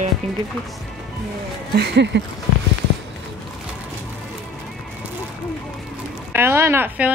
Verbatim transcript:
I think if it's... Yeah. Ella, not feeling